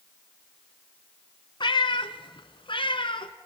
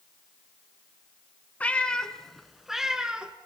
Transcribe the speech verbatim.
(no speech)